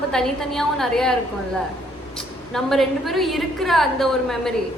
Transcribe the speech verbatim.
தனித்தனியாகவும் நிறையா இருக்கும்ல, நம்ம ரெண்டு பேரும் இருக்கிற அந்த ஒரு மெமரி